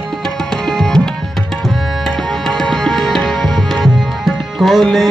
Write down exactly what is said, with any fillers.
कोले